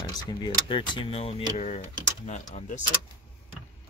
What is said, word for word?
It's going to be a thirteen millimeter nut on this side.